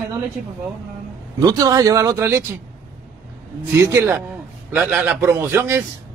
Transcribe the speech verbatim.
Dos leches, por favor, nada más. ¿No te vas a llevar otra leche? No. Si es que la, la, la, la promoción es